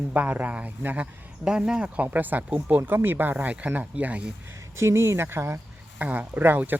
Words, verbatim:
บารายนะฮะด้านหน้าของปราสาทภูมิโปนก็มีบารายขนาดใหญ่ที่นี่นะคะเราจะ